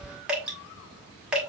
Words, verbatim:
(no speech)